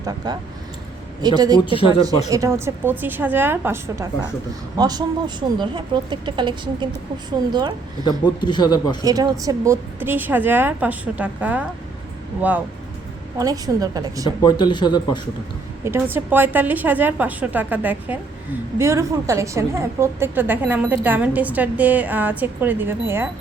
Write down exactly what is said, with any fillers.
টাকা। এটা দেখতে পাচ্ছেন এটা হচ্ছে পঁচিশ হাজার পাঁচশো টাকা, অসম্ভব সুন্দর। হ্যাঁ, প্রত্যেকটা কালেকশন কিন্তু খুব সুন্দর। এটা বত্রিশ হাজার পাঁচশো, এটা হচ্ছে বত্রিশ হাজার পাঁচশো টাকা। ওয়াও, অনেক সুন্দর কালেকশন। এটা পঁয়তাল্লিশ হাজার পাঁচশো টাকা, এটা হচ্ছে পঁয়তাল্লিশ হাজার পাঁচশো টাকা। দেখেন বিউটিফুল কালেকশন। হ্যাঁ, প্রত্যেকটা দেখেন আমাদের ডায়মন্ড টেস্টার দিয়ে চেক করে দিবে ভাইয়া।